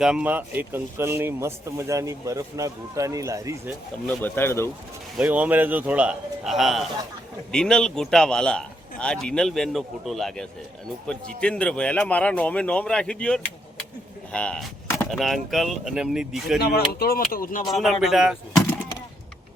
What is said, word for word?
ગામમાં એક અંકલની મસ્ત મજાની બરફના ગોટાની લારી છે, તમને બતાડી દઉં. ભાઈ ઓમે રહેજો થોડા. હા, ડીનલ ગોટાવાલા. આ ડીનલ બેનનો ફોટો લાગે છે અને ઉપર જીતેન્દ્રભાઈ. એટલે મારા નોમે નોમ રાખી દો. હા, અને અંકલ અને એમની દીકરીઓ. શું નામ બેટા?